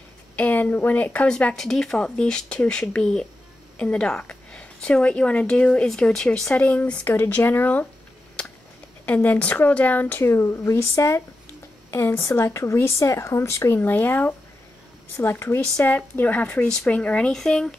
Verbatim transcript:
And when it comes back to default, these two should be in the dock. So what you want to do is go to your settings, go to general, and then scroll down to reset and select reset home screen layout. Select reset. You don't have to respring or anything.